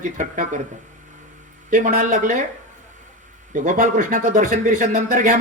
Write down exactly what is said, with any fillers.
थट्टा करतात. ते म्हणायला लागले ते गोपालकृष्णाचं दर्शन बिर्शन नंतर घ्या.